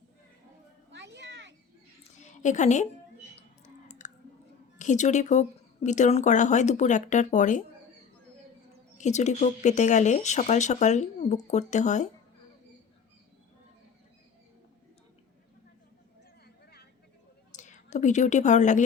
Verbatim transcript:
এখানে খিচুড়ি ভোগ বিতরণ করা হয় দুপুর একটার পরে। খিচুড়ি ভোগ পেতে গেলে সকাল সকাল বুক করতে হয়। তো ভিডিওটি ভালো লাগলে